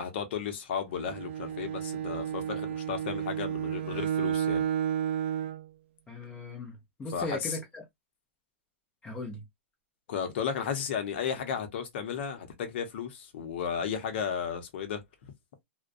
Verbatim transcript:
هتقعد تقول لي الصحاب والاهل ومش عارف ايه، بس انت في الاخر مش هتعرف تعمل حاجه من غير من غير فلوس يعني. أم، بص هي كده فحاسس، كده. هقول دي. كنت اقول لك انا حاسس يعني اي حاجه هتعوز تعملها هتحتاج فيها فلوس، واي حاجه اسمه ايه ده